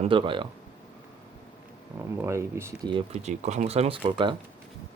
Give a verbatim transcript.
안 들어가요. 어, 뭐 A, B, C, D, F, G 있고 한번 설명서 볼까요?